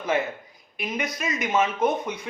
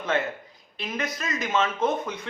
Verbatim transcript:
supplier industrial demand को fulfil